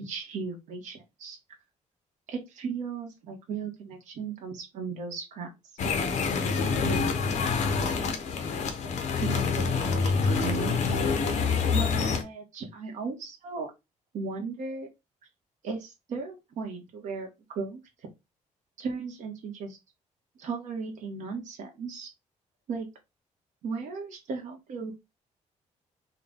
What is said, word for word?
teach you patience. It feels like real connection comes from those cracks. But I also wonder, is there a point where growth turns into just tolerating nonsense? Like, where's the healthy